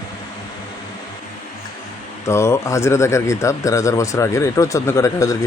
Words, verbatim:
তো হাজিরা দেখার কিতাব দেড় হাজার বছর আগের, এটাও চন্দ্রকোনা কাগজের